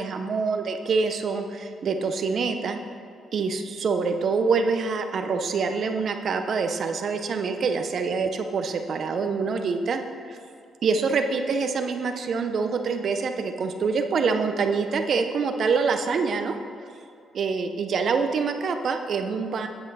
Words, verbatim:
jamón, de queso, de tocineta, y sobre todo vuelves a, a rociarle una capa de salsa bechamel que ya se había hecho por separado en una ollita, y eso repites esa misma acción dos o tres veces hasta que construyes pues la montañita que es como tal la lasaña, ¿no? Eh, y ya la última capa es un pan